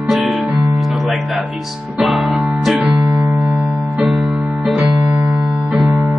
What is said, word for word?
two. It's not like that. It's one, two.